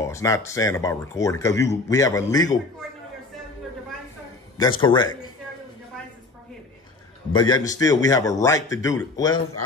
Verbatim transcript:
It's not saying about recording because you we have a legal. Recording on your cellular device, sir? That's correct. Your cellular device is prohibited. But yet and still, we have a right to do it. Well. I